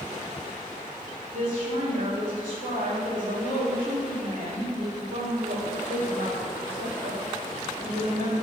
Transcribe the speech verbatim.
This Shriner is described as a low-looking man with bone of Israel.